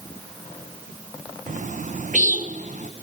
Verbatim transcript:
(no speech)